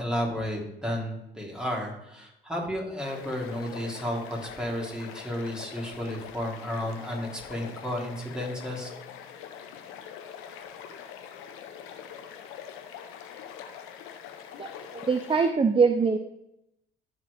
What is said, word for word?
Elaborate than they are. Have you ever noticed how conspiracy theories usually form around unexplained coincidences? They try to give me